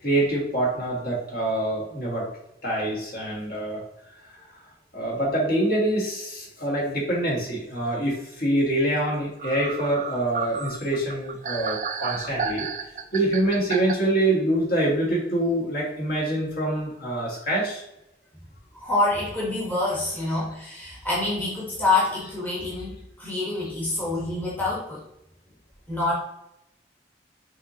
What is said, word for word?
creative partner that uh, never ties and uh, uh, but the danger is uh, like dependency. Uh, if we rely on A I for uh, inspiration uh, constantly, will humans eventually lose the ability to like imagine from uh, scratch? Or it could be worse, you know. I mean, we could start equating creativity solely with output, not